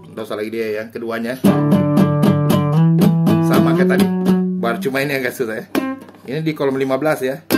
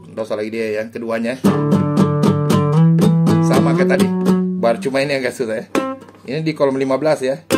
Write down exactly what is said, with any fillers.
Nggak usah lagi dia yang keduanya. Sama kayak tadi. Bar cuma ini agak susah ya. Ini di kolom lima belas ya.